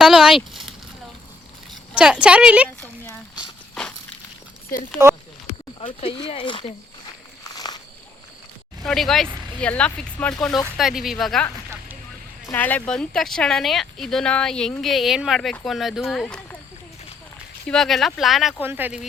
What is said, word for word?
ચાલો આય ચાર વેલી ನೋಡಿ ಗಾಯ್ಸ್ ಎಲ್ಲ ಫಿಕ್ಸ್ ಮಾಡ್ಕೊಂಡು ಹೋಗ್ತಾ ಇದೀವಿ ಇವಾಗ. ನಾಳೆ ಬಂದ ತಕ್ಷಣನೇ ಇದನ್ನ ಹೆಂಗೆ ಏನು ಮಾಡಬೇಕು ಅನ್ನೋದು ಇವಾಗೆಲ್ಲ ಪ್ಲಾನ್ ಹಾಕೊತಾ ಇದೀವಿ.